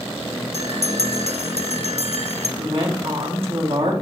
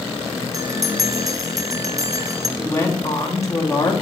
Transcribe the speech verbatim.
Went on to a large